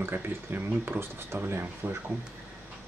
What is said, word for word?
Копирование мы просто вставляем флешку